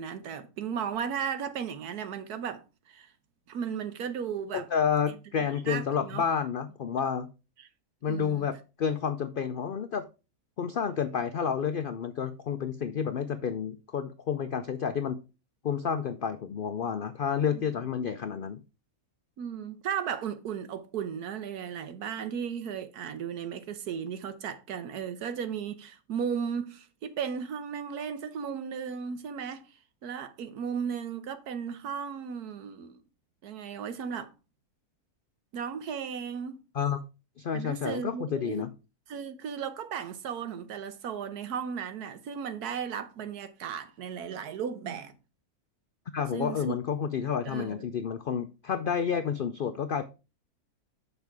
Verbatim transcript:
นะแต่ปิงมองว่าถ้าถ้าเป็นอย่างนั้นเนี่ยมันก็แบบมันมันก็ดูแบบมันจะติดแกรนเกินสำหรับบ้านนะผมว่ามันดูแบบเกินความจำเป็นเพราะมันน่าจะคุ้มสร้างเกินไปถ้าเราเลือกที่ทำมันก็คงเป็นสิ่งที่แบบไม่จะเป็นคนคงเป็นการใช้จ่ายที่มันคุ้มสร้างเกินไปผมมองว่านะถ้าเลือกที่จะทำให้มันใหญ่ขนาดนั้นอืมถ้าแบบอุ่นๆอบอุ่นนะในหลายๆบ้านที่เคยอ่านดูในแมกกาซีนที่เขาจัดกันเออก็จะมีมุมที่เป็นห้องนั่งเล่นสักมุมหนึ่งใช่ไหมแล้วอีกมุมหนึ่งก็เป็นห้องยังไงเอาไว้สำหรับร้องเพลงอ่าใช่ใช่ใช่อ่านหนังสือก็คงจะดีนะคือคือเราก็แบ่งโซนของแต่ละโซนในห้องนั้นน่ะซึ่งมันได้รับบรรยากาศในหลายๆรูปแบบอ่าผมว่าเออซึ่งซึ่งมันก็คงจริงเท่าไหร่เออ ถ้ามันอย่างนั้นจริงๆมันคงถ้าได้แยกเป็นส่วนๆก็กลาย